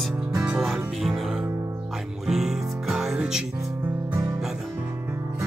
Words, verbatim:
știți, o albină ai murit că ai răcit. Da, da.